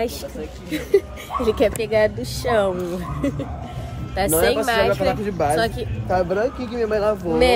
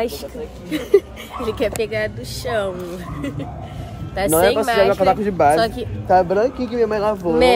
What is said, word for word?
Ele quer pegar do chão. Tá não sem é mágica. De baixo. Só que... Tá branquinho que minha mãe lavou.